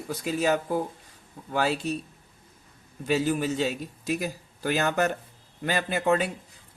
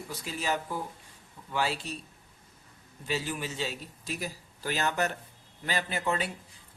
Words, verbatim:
उसके लिए आपको y की वैल्यू मिल जाएगी। ठीक है, तो यहाँ पर मैं अपने अकॉर्डिंग